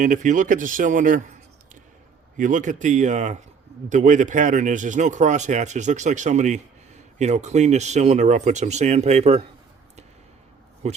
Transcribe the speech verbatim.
And if you look at the cylinder, you look at the uh, the way the pattern is, there's no crosshatches. Looks like somebody, you know, cleaned this cylinder up with some sandpaper.